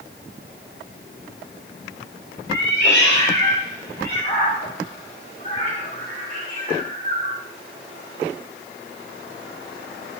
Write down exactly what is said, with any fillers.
(no speech)